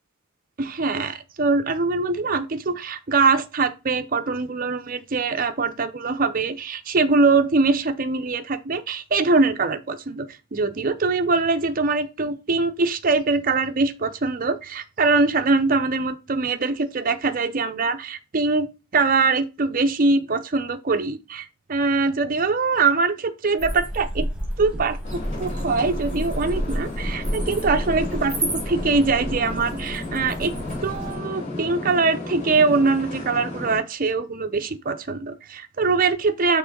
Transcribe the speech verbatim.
হ্যাঁ, তো আ রুমের মধ্যে না কিছু গাছ থাকবে, কটনগুলো রুমের যে আ পর্দাগুলো হবে, সেগুলো থিমের সাথে মিলিয়ে থাকবে। এই ধরনের কালার পছন্দ। যদিও তুমি বললে যে তোমার একটু পিঙ্কিশ টাইপের কালার বেশ পছন্দ। কারণ সাধারণত আমাদের মতো মেয়েদের ক্ষেত্রে দেখা যায় যে আমরা পিঙ্ক কালার একটু বেশি পছন্দ করি। আ যদিও আমার ক্ষেত্রে ব্যাপারটা একটু পার্থক্য হয়, যদিও অনেক না। আ কিন্তু আসলে একটু পার্থক্য থেকেই যায় যে আমার আ একটু পিঙ্ক কালার থেকে অন্যান্য যে কালার গুলো আছে ওগুলো বেশি পছন্দ। তো রুমের ক্ষেত্রে আ